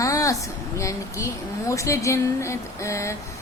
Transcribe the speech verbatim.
yani ki mostly Jin